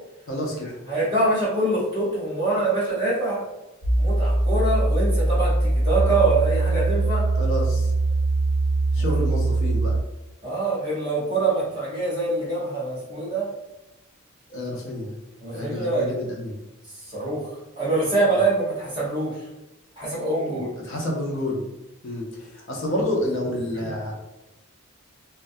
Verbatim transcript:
خلاص كده. هيرجعوا يا باشا كله خطوط ومباراه يا باشا، دافع موت على الكوره وانسى طبعا تيكي تاكا ولا اي حاجه تنفع. خلاص شغل الموظفين بقى. اه غير لو كوره مدفعجيه زي اللي جابها اسمه ايه ده؟ آه رافينيا. رافينيا الصاروخ. انا بس سايب عليا ما بتحسبلوش، اتحسب اون جول. اتحسب اون جول. امم اصل برضه لو